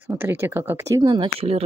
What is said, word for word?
Смотрите, как активно начали